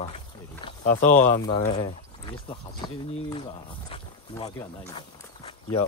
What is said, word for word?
あ、そうなんだね。ベストはちじゅうにがのわけはないんだ。いや、